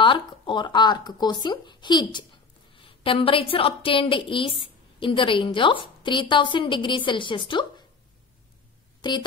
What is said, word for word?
arc or arc causing heat. Temperature obtained is in the range of three thousand degrees Celsius to three